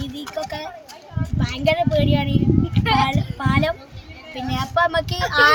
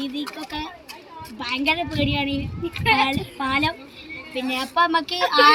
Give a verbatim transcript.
ഇതിക്കൊക്കെ ഭയങ്കര പേടിയാണ് പാലം പിന്നെ അപ്പം നമുക്ക്